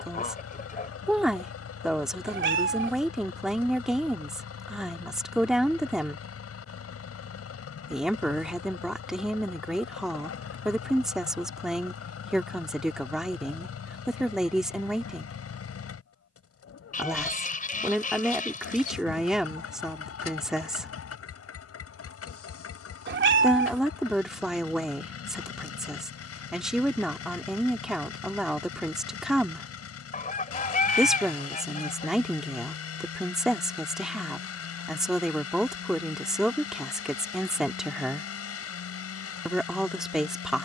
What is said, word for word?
circles. Why, those are the ladies in waiting playing their games. I must go down to them. The Emperor had them brought to him in the great hall, where the princess was playing Here Comes the Duke a-Riding with her ladies in waiting. Alas, what an unhappy creature I am, sobbed the princess. Then let the bird fly away, said the princess, and she would not on any account allow the prince to come. This rose and this nightingale the princess was to have, and so they were both put into silver caskets and sent to her over all the space possible.